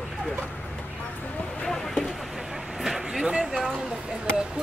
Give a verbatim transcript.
Juices, they're all in the, in the